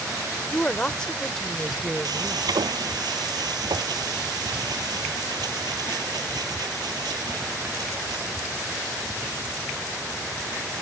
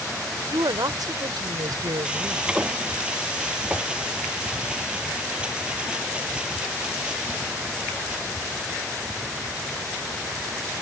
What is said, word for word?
You are not predicting this here, man.